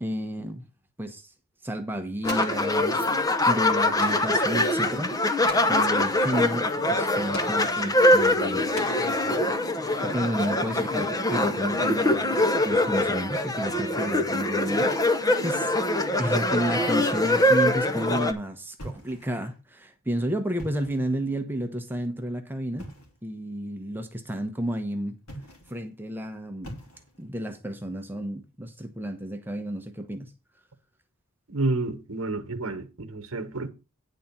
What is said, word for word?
eh, pues salvavidas, de alimentación, etcétera. Eh, generar acción para que no vayas. Entonces, no puede ser que la gente los consumidores que quieran ser felices con el día, pues la condición es como la más complicada, pienso yo, porque pues al final del día el piloto está dentro de la cabina y los que están como ahí en frente de, la, de las personas son los tripulantes de cabina. No sé qué opinas. Mm, bueno, igual, no sé por